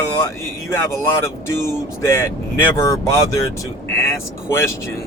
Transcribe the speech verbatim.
You have a lot of dudes that never bother to ask questions